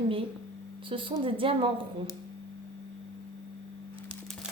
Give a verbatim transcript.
Mais ce sont des diamants ronds.